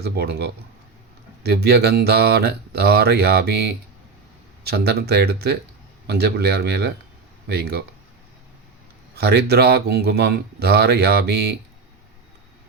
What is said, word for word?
இது போடுங்க. திவ்யகந்தான தாரயாமி, சந்தனத்தை எடுத்து மஞ்சள் பிள்ளையார் மேலே வைங்கோ. ஹரித்ரா குங்குமம் தாரயாமி,